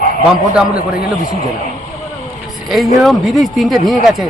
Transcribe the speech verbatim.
বামপন্থী আমলে করে গেলেও বেশি জেলা। এই যেরকম ব্রিজ তিনটে ভেঙে গেছে,